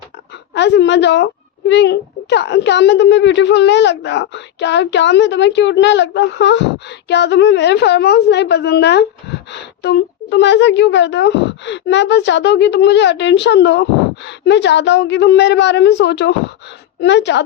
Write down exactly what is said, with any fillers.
ऐ सिम्मा जाओ। विंग क्या क्या मैं तुम्हें ब्यूटीफुल नहीं लगता? क्या क्या मैं तुम्हें क्यूट नहीं लगता? हाँ, क्या तुम्हें मेरे फार्म हाउस नहीं पसंद है? तुम तुम ऐसा क्यों करते हो? मैं बस चाहता हूँ कि तुम मुझे अटेंशन दो। मैं चाहता हूँ कि तुम मेरे बारे में सोचो। मैं चाहता